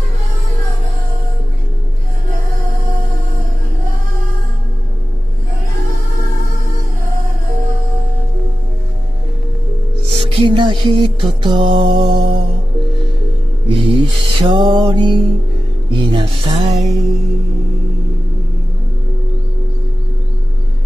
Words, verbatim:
好きな人と一緒にいなさい。